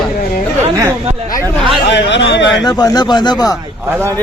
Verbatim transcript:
என்னப்பா என்னப்பா என்னப்பா